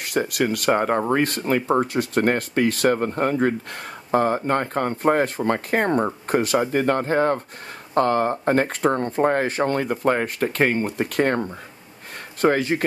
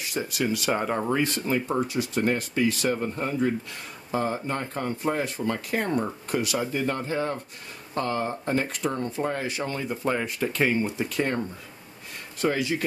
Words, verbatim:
that's inside. I recently purchased an S B seven hundred uh, Nikon flash for my camera because I did not have uh, an external flash, only the flash that came with the camera. So as you can